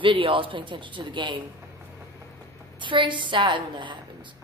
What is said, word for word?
video, I was paying attention to the game. It's very sad when that happens.